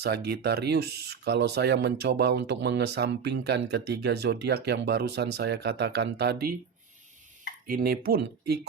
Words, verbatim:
Sagittarius, kalau saya mencoba untuk mengesampingkan ketiga zodiak yang barusan saya katakan tadi, ini pun ikut